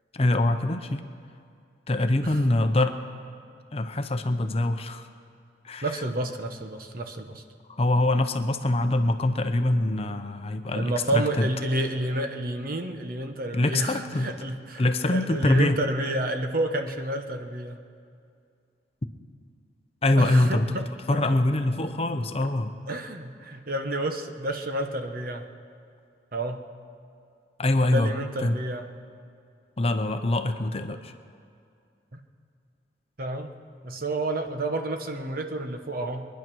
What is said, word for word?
ايه ده؟ اوعى كده شيء تقريبا ضرب. ابحاث عشان بتزاول. نفس البسط نفس البسط نفس البسط. هو هو نفس البسط ما عدا المقام تقريبا، آه، هيبقى المقام ال- الاكستراكتد. ال- ال- اليمين اليمين تربية. الاكستراكتد الاكستراكتد اليمين تربيع. تربية، اللي فوق كان شمال تربية. ايوه ايوه، انت بت- كنت بتفرق ما بين اللي فوق خالص، اه. يا ابني بص، ده الشمال تربية اهو، ايوه ده اليمين ايوه فهمت. تربية. لا لا لا، لقط ما تقلقش. تمام. بس هو هو لا، ده برضه نفس الميموريتور اللي فوق اهو.